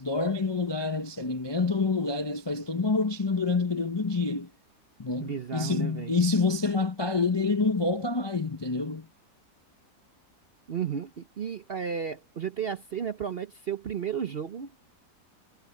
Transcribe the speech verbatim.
dormem no lugar, eles se alimentam no lugar, eles fazem toda uma rotina durante o período do dia, né? E Bizarro, né, se, velho? e se você matar ele, ele não volta mais, entendeu? Uhum. E, e, é, o G T A seis, né, promete ser o primeiro jogo